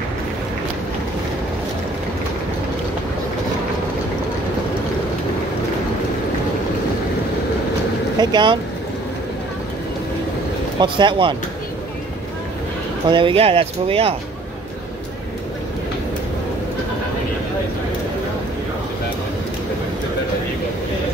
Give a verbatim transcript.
Hey, Gon. What's that one? Oh, there we go. That's where we are.